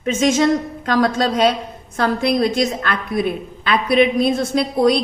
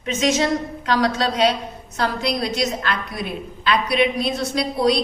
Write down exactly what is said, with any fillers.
Precision का मतलब है something which is accurate. Accurate means उसमें कोई